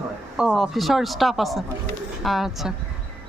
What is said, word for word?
ও অফিসের স্টাফ আছে আচ্ছা